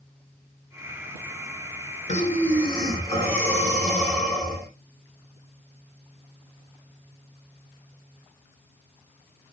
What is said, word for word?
(no speech)